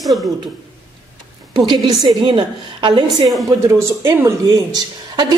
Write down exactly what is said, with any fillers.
produto. Porque glicerina, além de ser um poderoso emoliente, a